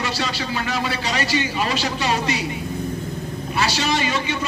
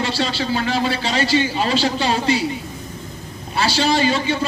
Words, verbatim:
वृक्षरक्षक मंडळामध्ये करायची आवश्यकता होती. अशा योग्य